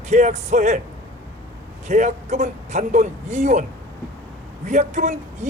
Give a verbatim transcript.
계약서에 계약금은 단돈 이 원, 위약금은 이